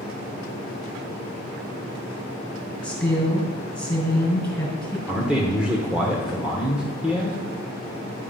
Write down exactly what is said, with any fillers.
Still singing captivity. Aren't they usually quiet at the mind yet?